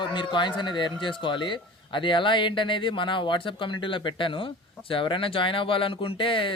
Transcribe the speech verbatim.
మీరు కాయిన్స్ అనేది ఎర్న్ చేసుకోవాలి. అది ఎలా ఏంటనేది మన వాట్సాప్ కమ్యూనిటీలో పెట్టాను. సో ఎవరైనా జాయిన్ అవ్వాలనుకుంటే